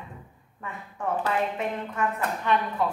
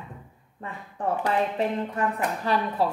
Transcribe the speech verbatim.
มาต่อไปเป็นความสัมพันธ์ของ